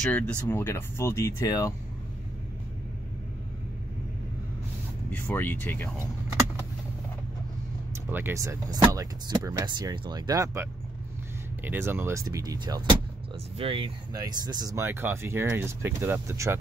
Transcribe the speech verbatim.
This one will get a full detail before you take it home. But like I said, it's not like it's super messy or anything like that, but it is on the list to be detailed. So that's very nice. This is my coffee here. I just picked it up the truck